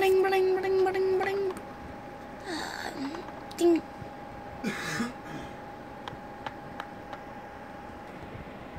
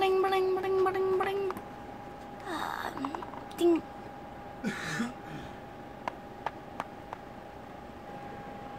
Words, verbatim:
Bling, bling, bling, bling, bling. Um, ding.